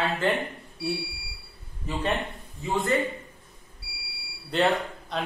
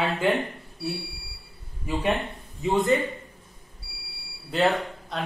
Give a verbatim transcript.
and then you can use it there.